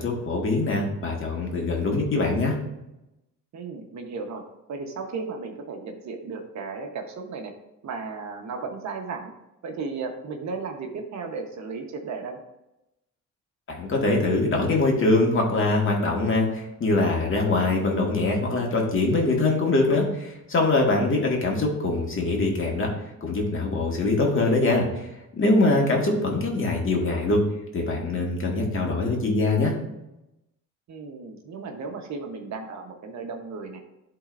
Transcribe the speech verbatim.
giúp phổ biến nè và chọn từ gần đúng nhất với bạn nhé. Ừm, mình hiểu rồi. Vậy thì sau khi mà mình có thể nhận diện được cái cảm xúc này này, mà nó vẫn dai dẳng, vậy thì, ờ, mình nên làm gì tiếp theo để xử lý triệt để đây? Bạn có thể thử đổi cái môi trường hoặc là hoạt động nè, như là ra ngoài vận động nhẹ hoặc là trò chuyện với người thân cũng được nữa. Xong rồi bạn viết ra cái cảm xúc cùng suy nghĩ đi kèm đó, cũng giúp não bộ xử lý tốt hơn đó nha. Nếu mà cảm xúc vẫn kéo dài nhiều ngày luôn, thì bạn nên cân nhắc trao đổi với chuyên gia nhé. Ừm, nhưng mà nếu mà khi mà mình đang ở một cái nơi đông người này,